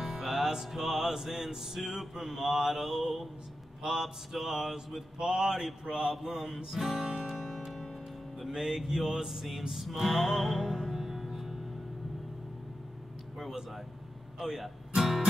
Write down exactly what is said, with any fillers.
Fast cars and supermodels, pop stars with party problems that make yours seem small. Where was I? Oh yeah.